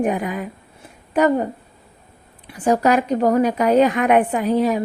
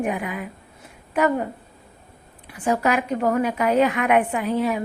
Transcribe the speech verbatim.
जा रहा है। तब साहूकार की बहू ने कहा, ये हार ऐसा ही है,